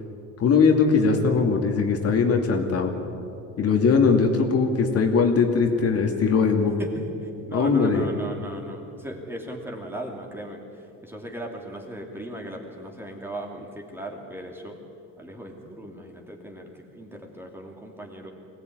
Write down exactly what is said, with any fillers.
Uno viendo que ya está famoso, que está bien achantado, y lo llevan donde otro poco que está igual de triste, de estilo emo. No, no, no, Hombre, no, no, no. Se- Eso enferma el alma, créeme. Eso hace que la persona se deprima, que la persona se venga abajo y que claro, ver eso, Alejo, es duro. Imagínate tener que interactuar con un compañero